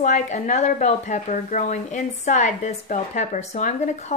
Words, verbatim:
like another bell pepper growing inside this bell pepper. So I'm going to call